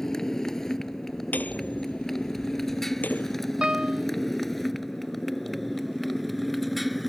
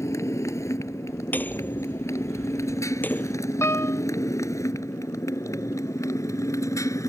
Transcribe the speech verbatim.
(no speech)